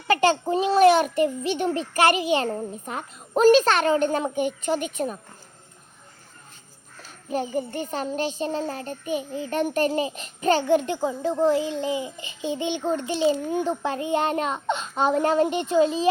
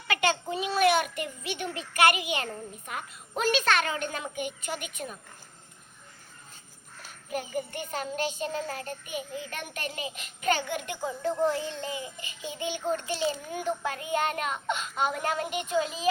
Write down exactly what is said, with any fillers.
പെട്ട കുഞ്ഞുങ്ങളെ ഓർത്ത് വിതുമ്പി കരയുകയാണ് ഉണ്ണിസാർ. ഉണ്ണിസാറോട് നമുക്ക് ചോദിച്ചു നോക്കാം. പ്രകൃതി സംരക്ഷണം നടത്തിയ ഇടം തന്നെ പ്രകൃതി കൊണ്ടുപോയില്ലേ? ഇതിൽ കൂടുതൽ എന്തു പറയാനാ? അവനവൻ്റെ ചൊല്ലിയ